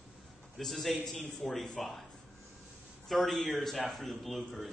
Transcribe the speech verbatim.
This is eighteen forty-five, thirty years after the Blucher